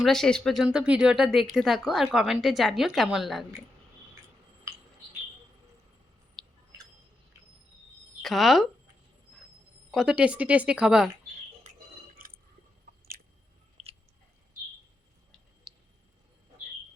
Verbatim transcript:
তোমরা শেষ পর্যন্ত ভিডিওটা দেখতে থাকো আর কমেন্টে জানিও কেমন লাগলো। খাও, কত টেস্টি টেস্টি খাবার।